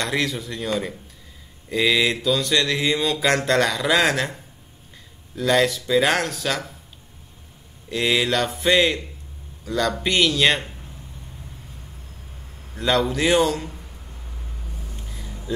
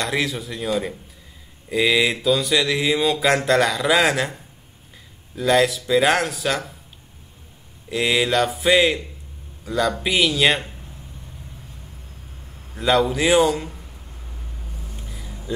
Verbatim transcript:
Carrizo, señores. Eh, entonces dijimos Canta la Rana, La Esperanza, eh, La Fe, La Piña, La Unión,